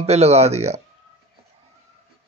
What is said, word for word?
पे लगा दिया।